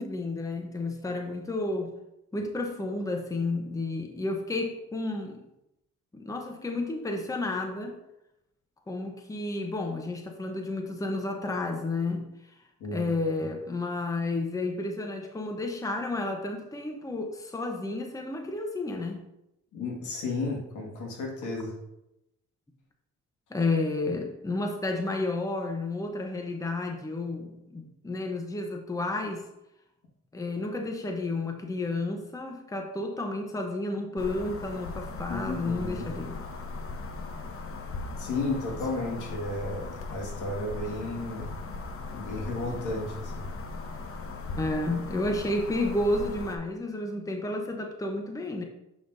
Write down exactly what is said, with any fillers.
Lindo, né? Tem uma história muito, muito profunda, assim, de... e eu fiquei com... Nossa, eu fiquei muito impressionada como que... Bom, a gente está falando de muitos anos atrás, né? Uhum. É, mas é impressionante como deixaram ela tanto tempo sozinha sendo uma criancinha, né? Sim, com, com certeza. É, numa cidade maior, numa outra realidade, ou, né, nos dias atuais, é, nunca deixaria uma criança ficar totalmente sozinha num pântano afastado, não Uhum. deixaria. Sim, totalmente. É, a história é bem, bem revoltante, assim. É, eu achei perigoso demais, mas ao mesmo tempo ela se adaptou muito bem, né?